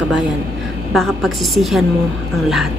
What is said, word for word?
kabayan, baka pagsisihan mo ang lahat.